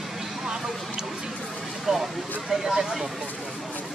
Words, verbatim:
花都重新過，係啊。